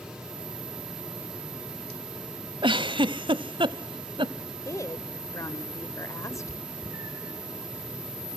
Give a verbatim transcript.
Big, Brownie Beaver asked.